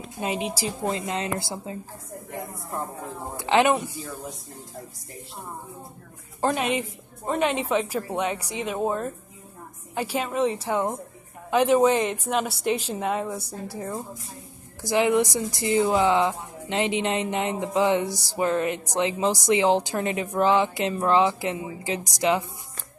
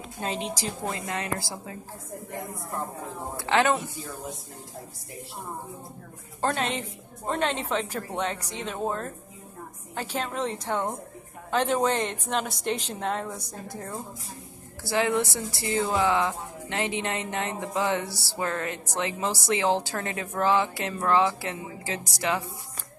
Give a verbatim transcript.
ninety-two point nine or something. Yeah, it's probably more like I don't, easier listening type station. Or ninety or ninety-five triple X, either or. I can't really tell. Either way, it's not a station that I listen to. Because I listen to uh, ninety-nine point nine The Buzz, where it's like mostly alternative rock and rock and good stuff.